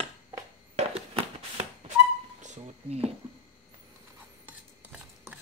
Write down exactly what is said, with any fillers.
สูตรนี้